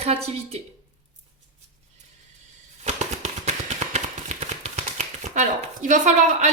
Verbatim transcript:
créativité. Alors, il va falloir aller